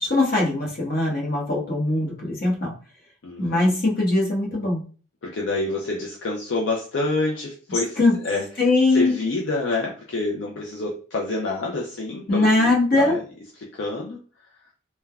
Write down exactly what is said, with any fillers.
Acho que eu não faria uma semana e uma volta ao mundo, por exemplo, não. Hum. Mas cinco dias é muito bom. Porque daí você descansou bastante, foi s eh, ser Descansei. vida, né, porque não precisou fazer nada, assim, pelo que você tá Nada. explicando.